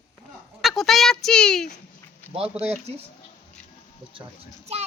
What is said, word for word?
কোথায় যাচ্ছিস? বল কোথায় যাচ্ছিস?